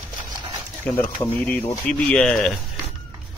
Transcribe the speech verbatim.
इसके अंदर खमीरी रोटी भी है।